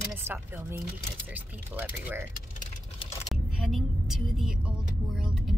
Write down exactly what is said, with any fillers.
I'm gonna stop filming because there's people everywhere. Heading to the Old World in